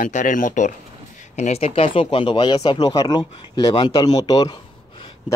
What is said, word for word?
levantar el motor. En este caso, cuando vayas a aflojarlo, levanta el motor